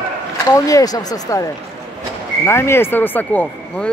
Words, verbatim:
В полнейшем составе. На месте Русаков. Ну,